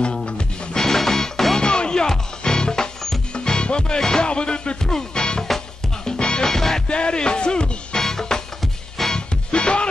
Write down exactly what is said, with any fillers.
Come on, y'all. My man Calvin and the crew. And Fat Daddy, too.